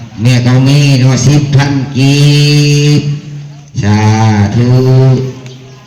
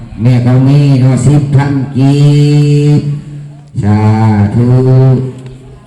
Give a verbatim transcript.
เนี่ยก็มีเนาะสิบพันกีบสาธุ